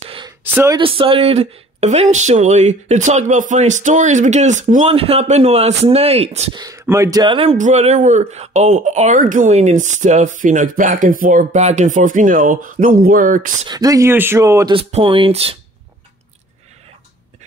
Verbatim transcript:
So I decided eventually to talk about funny stories because one happened last night. My dad and brother were all arguing and stuff, you know, back and forth, back and forth, you know, the works, the usual at this point.